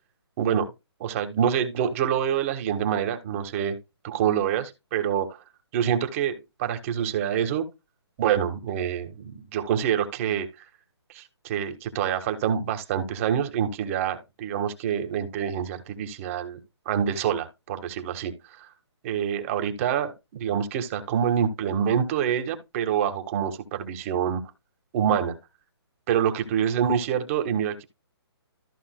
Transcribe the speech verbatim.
Bueno, o sea, no sé, yo, yo lo veo de la siguiente manera, no sé tú cómo lo veas, pero yo siento que para que suceda eso, bueno, eh, yo considero que, que, que todavía faltan bastantes años en que ya, digamos que la inteligencia artificial ande sola, por decirlo así. Eh, ahorita, digamos que está como el implemento de ella, pero bajo como supervisión humana. Pero lo que tú dices es muy cierto y mira,